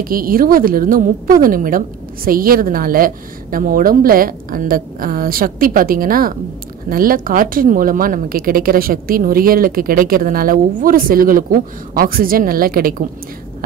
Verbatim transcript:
இருபதுல இருந்து முப்பது நிமிடம் செய்யறதுனால நம்ம உடம்புல அந்த சக்தி பாத்தீங்கன்னா நல்ல காற்றின் மூலமா நமக்கு கிடைக்கிற சக்தி நுரையீரலுக்கு கிடைக்கிறதுனால ஒவ்வொரு செல்களுக்கும் ஆக்சிஜன் நல்லா கிடைக்கும்.